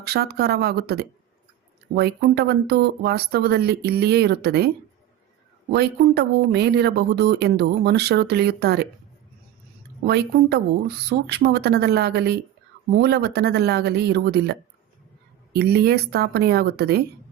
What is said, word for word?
ಸಾಕ್ಷಾತ್ಕಾರವಾಗುತ್ತದೆ. ವೈಕುಂಠವಂತೂ ವಾಸ್ತವದಲ್ಲಿ ಇಲ್ಲಿಯೇ ಇರುತ್ತದೆ. ವೈಕುಂಠವು ಮೇಲಿರಬಹುದು ಎಂದು ಮನುಷ್ಯರು ತಿಳಿಯುತ್ತಾರೆ. ವೈಕುಂಠವು ಸೂಕ್ಷ್ಮವತನದಲ್ಲಾಗಲಿ ಮೂಲವತನದಲ್ಲಾಗಲಿ ಇರುವುದಿಲ್ಲ, ಇಲ್ಲಿಯೇ ಸ್ಥಾಪನೆಯಾಗುತ್ತದೆ.